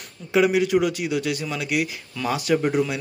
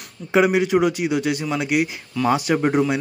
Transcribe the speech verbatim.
ఇక్కడ మీరు చూడొచ్చు ఇది వచ్చేసి మనకి మాస్టర్ బెడ్రూమ్